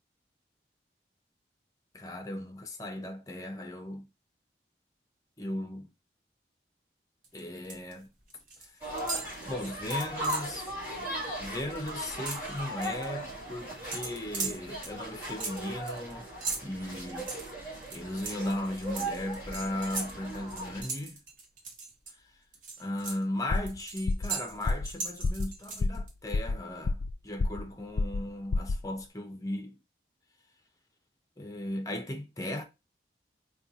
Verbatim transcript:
Cara, eu nunca saí da Terra. Eu, eu, é... Bom, Vênus, Vênus eu sei que não é, porque é nome feminino e eles iam dar nome de mulher pra Porta Grande. Ah, Marte, cara, Marte é mais ou menos o tamanho da Terra, de acordo com as fotos que eu vi. É, aí tem Terra.